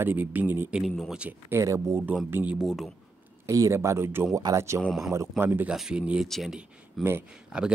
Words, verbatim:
de be bingini eni nongoche ere bo don bingi bo don e yere ba do jongo ala chengo Muhammadu kuma mi be ka fe ni e chende mais